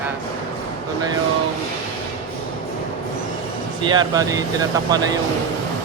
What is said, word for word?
Ito na yung C R, bali tinatapa na yung